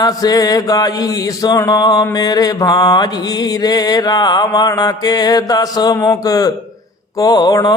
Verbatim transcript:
से गाई सुनो मेरे भारी रे, रावण के दस मुख कौन